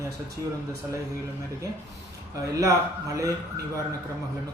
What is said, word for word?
ಸಚಿವರಿಂದ ಸಲಹೆಗಳ ಮೇರೆಗೆ ಎಲ್ಲ ಮಳೆ ನಿವಾರಣಾ ಕ್ರಮಗಳನ್ನು